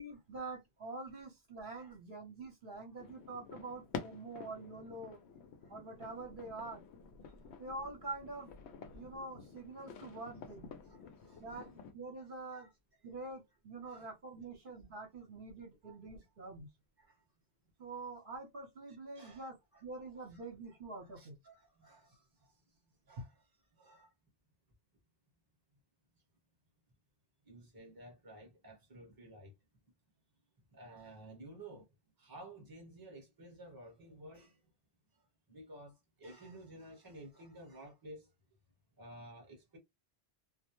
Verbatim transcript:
that all this slang, Gen Z slang that you talked about, FOMO or YOLO or whatever they are, they all kind of, you know, signals to one thing that there is a great, you know, reformation that is needed in these terms. So I personally believe, yes, there is a big issue out of it. You said that right, absolutely right. And you know how Gen Z are express the working world because every new generation entering the workplace uh, expect